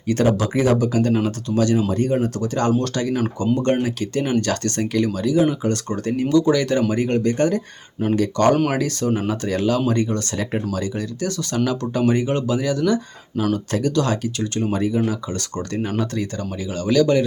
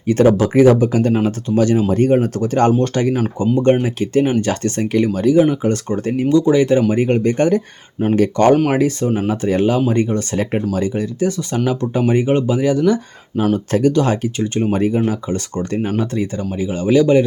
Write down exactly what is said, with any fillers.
ಈ ಥರ ಬಕ್ರೀದ್ ಹಬ್ಬಕ್ಕಂತ ನನ್ನ ಹತ್ರ ತುಂಬ ಜನ ಮರಿಗಳನ್ನ ತಗೋತೀರಿ. ಆಲ್ಮೋಸ್ಟ್ ಆಗಿ ನಾನು ಕೊಂಬುಗಳನ್ನ ಕಿತ್ತೆ ನಾನು ಜಾಸ್ತಿ ಸಂಖ್ಯೆಯಲ್ಲಿ ಮರಿಗಳನ್ನ ಕಳಿಸ್ಕೊಡ್ತೇನೆ. ನಿಮಗೂ ಕೂಡ ಈ ಥರ ಮರಿಗಳು ಬೇಕಾದರೆ ನನಗೆ ಕಾಲ್ ಮಾಡಿ. ಸೊ ನನ್ನ ಹತ್ರ ಎಲ್ಲ ಮರಿಗಳು ಸೆಲೆಕ್ಟೆಡ್ ಮರಿಗಳಿರುತ್ತೆ. ಸೊ ಸಣ್ಣ ಪುಟ್ಟ ಮರಿಗಳು ಬಂದರೆ ಅದನ್ನು ನಾನು ತೆಗೆದು ಹಾಕಿ ಚುಲು ಚುಲು ಮರಿಗಳನ್ನ ಕಳಿಸ್ಕೊಡ್ತೀನಿ. ನನ್ನ ಹತ್ರ ಈ ಥರ ಮರಿಗಳು ಅವೈಲೇಬಲ್ ಇರುತ್ತೆ.